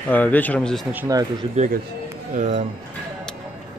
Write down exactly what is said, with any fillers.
Вечером здесь начинает уже бегать